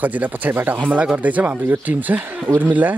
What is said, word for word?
खजिला पछाइबाट हमला गर्दैछ हाम्रो यो टिम छ उर्मिला